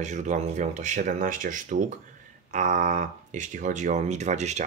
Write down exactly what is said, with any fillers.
źródła mówią to siedemnaście sztuk, a jeśli chodzi o Mi dwadzieścia